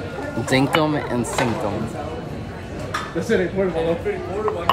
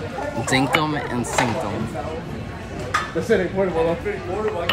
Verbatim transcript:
Dinkum and Sinkum. That's it, portable.